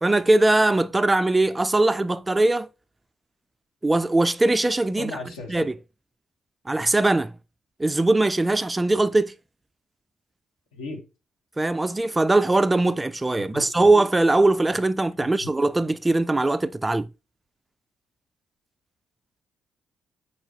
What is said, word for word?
فانا كده مضطر اعمل ايه؟ اصلح البطاريه وأ- واشتري شاشه جديده وارجع على الشاشة. حسابي، على حساب انا، الزبون ما يشيلهاش عشان دي غلطتي. أكيد. فاهم قصدي؟ فده الحوار ده متعب شويه، بس هو في الاول وفي الاخر انت ما بتعملش الغلطات دي كتير، انت مع الوقت بتتعلم.